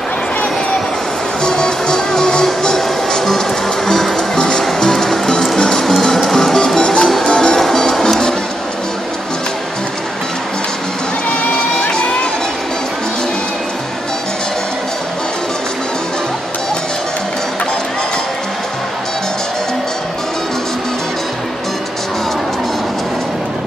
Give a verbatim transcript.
(no speech)